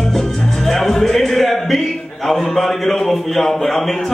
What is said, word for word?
That was the end of that beat. I was about to get over for y'all, but I'm in time.